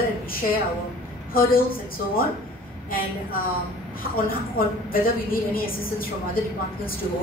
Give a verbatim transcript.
share our hurdles and so on, and um, on, on whether we need any assistance from other departments to